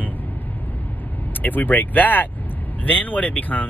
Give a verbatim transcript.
If we break that, then what it becomes